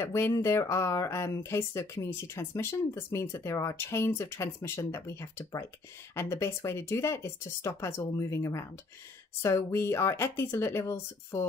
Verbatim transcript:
When there are um, cases of community transmission, this means that there are chains of transmission that we have to break. And the best way to do that is to stop us all moving around. So we are at these alert levels for